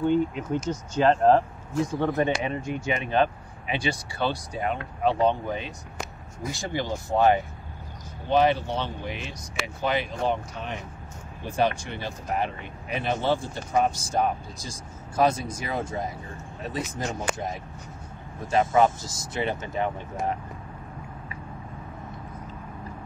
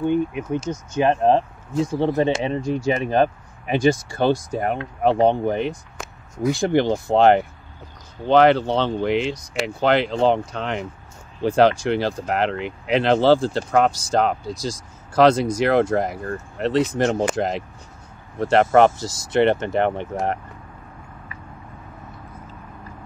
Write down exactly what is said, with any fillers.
We, if we just jet up, use a little bit of energy jetting up, and just coast down a long ways, we should be able to fly quite a long ways and quite a long time without chewing up the battery. And I love that the prop stopped. It's just causing zero drag, or at least minimal drag, with that prop just straight up and down like that.